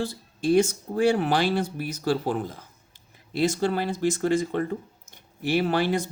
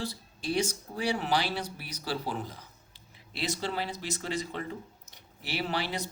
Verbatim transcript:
a square minus b square formula. A square minus b square is equal to a minus